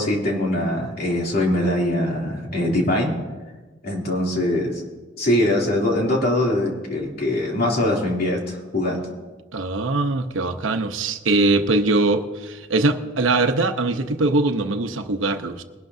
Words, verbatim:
Sí, tengo una, eh, soy medalla eh, Divine, entonces sí, o sea, do- en Dota dos el que más horas me invierto jugando. Ah, qué bacano. S- Eh, pues yo, esa, la verdad, a mí ese tipo de juegos no me gusta jugarlos.